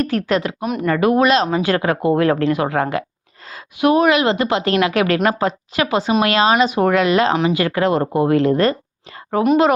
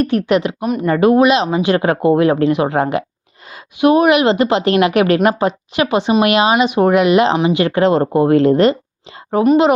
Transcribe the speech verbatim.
தீர்த்தத்திற்கும் நடுவில் அமைஞ்சிருக்கிற கோவில் அப்படின்னு சொல்கிறாங்க. சூழல் வந்து பார்த்திங்கனாக்கா எப்படி இருக்குன்னா பச்சை பசுமையான சூழலில் அமைஞ்சிருக்கிற ஒரு கோவில் இது. ரொம்ப